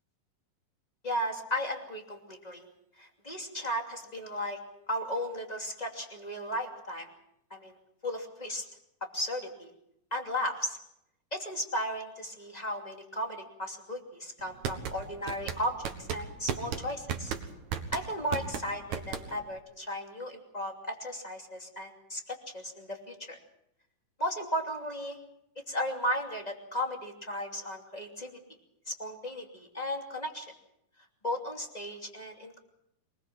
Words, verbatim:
Yes, I agree completely. This chat has been like our own little sketch in real lifetime. I mean, full of twist, absurdity, and laughs. It's inspiring to see how many comedic possibilities come from ordinary objects and small choices. I feel more excited than ever to try new improv exercises and sketches in the future. Most importantly, it's a reminder that comedy thrives on creativity, spontaneity, and connection, both on stage and in